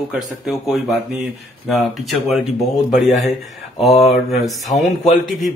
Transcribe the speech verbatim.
कर सकते हो, कोई बात नहीं। पिक्चर क्वालिटी बहुत बढ़िया है और साउंड क्वालिटी भी